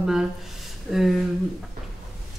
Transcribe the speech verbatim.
Maar uh,